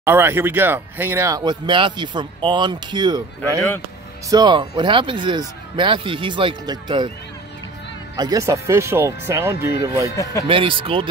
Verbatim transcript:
All right, here we go. Hanging out with Matthew from On Cue. Right? How you doing? So what happens is Matthew, he's like like the, I guess, official sound dude of like many school districts.